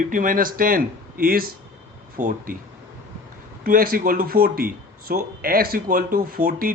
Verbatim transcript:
fifty minus ten is forty. two x equal to forty. So x equal to forty